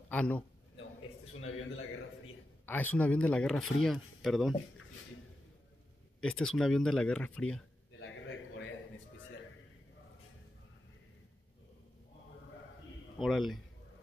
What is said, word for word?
Ah, no. No, este es un avión de la Guerra Fría. Ah, es un avión de la Guerra Fría, perdón. Sí, sí. Este es un avión de la Guerra Fría. De la Guerra de Corea en especial. Órale.